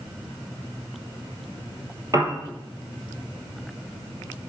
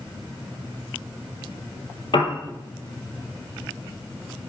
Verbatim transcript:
(no speech)